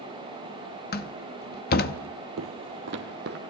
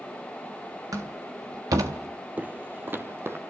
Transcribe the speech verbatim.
(no speech)